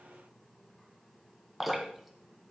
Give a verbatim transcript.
(no speech)